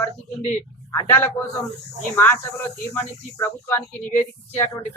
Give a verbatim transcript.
పరిస్థితి ఉంది. అడ్డాల కోసం ఈ మహాసభలో తీర్మానించి ప్రభుత్వానికి నివేదిక ఇచ్చేటువంటి